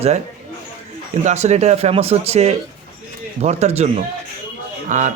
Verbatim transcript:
যায়, কিন্তু আসলে এটা ফেমাস হচ্ছে ভর্তার জন্য। আর